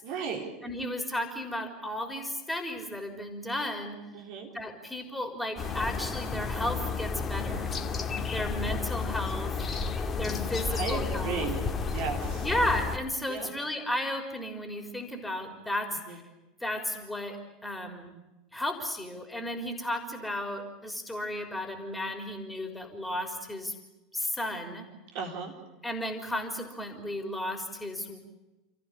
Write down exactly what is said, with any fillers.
Right. And he was talking about all these studies that have been done Mhm. that people like, actually their health gets better. Their mental health, their I physical agree. health. Yes. Yeah, and so it's Yeah. really eye-opening when you think about that's Mhm. that's what, um, helps you, and then he talked about a story about a man he knew that lost his son, Uh-huh. and then consequently lost his